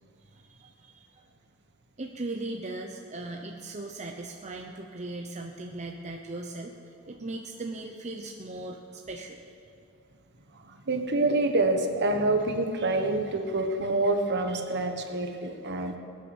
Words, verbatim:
It really does. Uh, it's so satisfying to create something like that yourself. It makes the meal feels more special. It really does. I have been trying to cook more from scratch lately, and